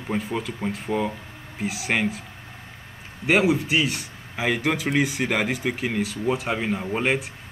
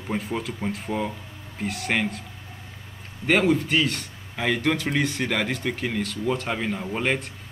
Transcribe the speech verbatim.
two point four, two point four percent. Then with this, I don't really see that this token is worth having in our wallet.